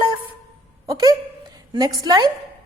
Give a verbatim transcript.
Steph. Okay. Next line.